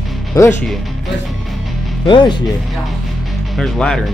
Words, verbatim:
Push you. Push me. Push you. Yeah. There's a ladder in